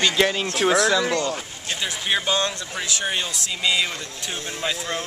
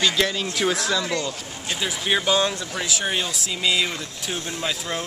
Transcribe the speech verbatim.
Beginning to assemble. If there's beer bongs, I'm pretty sure you'll see me with a tube in my throat.